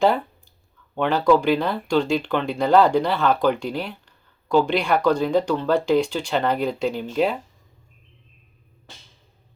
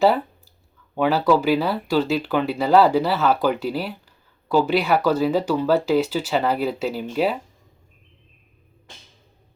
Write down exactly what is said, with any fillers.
ಒಣ ಕೊಬ್ಬರಿನ ತುರಿದಿಟ್ಕೊಂಡಿದ್ನಲ್ಲ ಅದನ್ನು ಹಾಕ್ಕೊಳ್ತೀನಿ. ಕೊಬ್ಬರಿ ಹಾಕೋದ್ರಿಂದ ತುಂಬ ಟೇಸ್ಟು ಚೆನ್ನಾಗಿರುತ್ತೆ ನಿಮಗೆ.